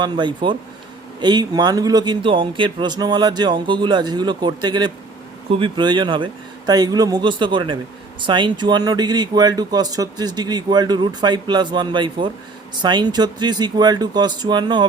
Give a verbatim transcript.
One by four. এই মানগুলো কিন্তু অঙ্কের প্রশ্নমালার যে অঙ্কগুলো আছে সেগুলো করতে গেলে খুবই প্রয়োজন হবে, তাই এগুলো মুখস্থ করে নেবে। সাইন চুয়ান্ন ডিগ্রি ইকুয়াল টু কস ছত্রিশ degree equal to root five plus one by four. Sign ছত্রিশ ইকুয়াল টু কস চুয়ান্ন